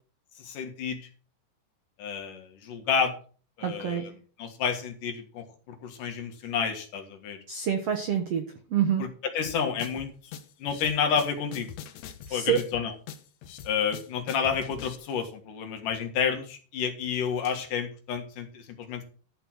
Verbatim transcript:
se sentir ah, julgado, Ok. ah, não se vai sentir com repercussões emocionais, estás a ver? Sim, faz sentido. Uhum. Porque, atenção, é muito. Não tem nada a ver contigo, ou Sim. acredites ou não. Ah, não tem nada a ver com outra pessoa, são problemas mais internos e, e eu acho que é importante senti- simplesmente